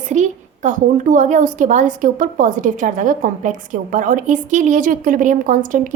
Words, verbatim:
Three का whole to आ गया, उसके बाद इसके ऊपर पॉजिटिव चार्ज आ गया कॉम्प्लेक्स के ऊपर। और इसके लिए जो इक्विलिब्रियम कांस्टेंट